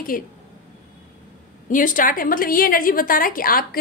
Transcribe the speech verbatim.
कि new start है, मतलब ये एनर्जी बता रहा है कि आपके